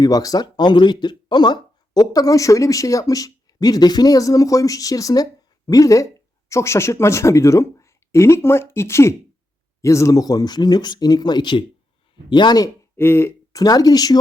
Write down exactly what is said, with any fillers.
box'lar Android'tir. Ama Octagon şöyle bir şey yapmış. Bir define yazılımı koymuş içerisine. Bir de çok şaşırtmaca bir durum. Enigma iki yazılımı koymuş. Linux Enigma iki. Yani e, tünel girişi yok.